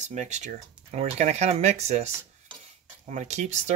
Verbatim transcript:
mixture. And we're just going to kind of mix this. I'm going to keep stirring.